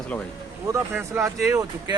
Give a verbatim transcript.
ਫੈਸਲਾ ਹੋਇਆ ਜੀ? ਉਹਦਾ ਫੈਸਲਾ ਅੱਜ ਇਹ ਹੋ ਚੁੱਕਿਆ